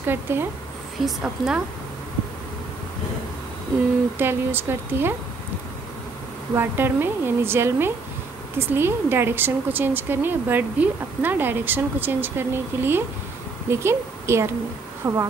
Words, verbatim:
करते हैं, फिश अपना तेल यूज करती है वाटर में यानी जल में, किस लिए? डायरेक्शन को चेंज करने। बर्ड भी अपना डायरेक्शन को चेंज करने के लिए, लेकिन एयर में, हवा